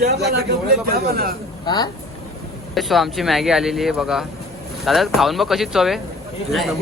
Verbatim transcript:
So आमची Maggi आलेली आहे बघा. दादा खाऊन बघ कशी चव आहे.